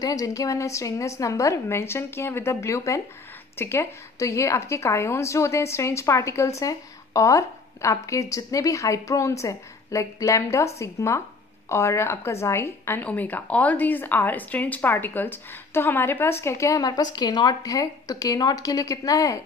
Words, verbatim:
हैं जिनके मैंने स्ट्रेननेस नंबर मेंशन किए हैं विद द ब्लू पेन, ठीक है। तो ये आपके कायोन्स जो होते हैं स्ट्रेंज पार्टिकल्स हैं, और आपके जितने भी हाइड्रोन्स हैं लाइक लैम्डा, सिग्मा और आपका जाई and omega, all these are strange particles. तो हमारे पास क्या क्या है, हमारे पास के नॉट है, तो के नॉट के लिए कितना है